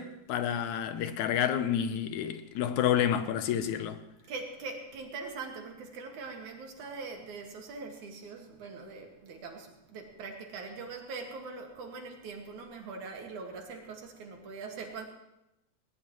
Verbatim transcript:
para descargar mi, eh, los problemas, por así decirlo. Qué, qué, qué interesante, porque es que lo que a mí me gusta de, de esos ejercicios, bueno, de, digamos, de practicar el yoga es ver cómo, lo, cómo en el tiempo uno mejora y logra hacer cosas que no podía hacer cuando